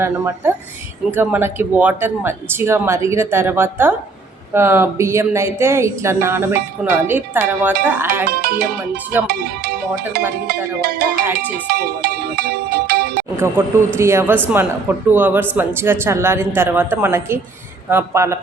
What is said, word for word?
అన్నమాట. ఇంకా మనకి వాటర్ మంచిగా మరిగిన తర్వాత బియ్యంని అయితే ఇట్లా నానబెట్టుకోవాలి. తర్వాత యాడ్ బియ్యం మంచిగా వాటర్ మరిగిన తర్వాత యాడ్ చేసుకోవాలన్నమాట. ఇంకా ఒక టూ త్రీ అవర్స్ మన ఒక టూ అవర్స్ మంచిగా చల్లారిన తర్వాత మనకి పాల